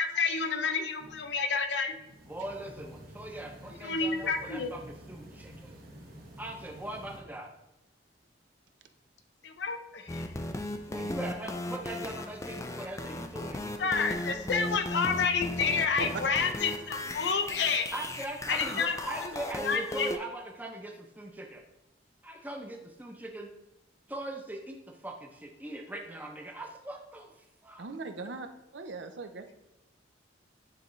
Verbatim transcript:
After you in the minute you blew me, I got a gun. Boy, listen, when Toya got twenty-nine dollars for that fucking stupid chicken, I said, boy, I'm about to die. See, right? You gotta have to put that gun on that thing before that thing stupid. Sir, the still was already there. I grabbed it to move it. I said, I didn't know. I didn't know. I'm about to come and get some stewed chicken. I come to get the stewed chicken. Toya said, eat the fucking shit. Eat it right now, nigga. I said, what the fuck? Oh my God. Oh yeah, that's so great.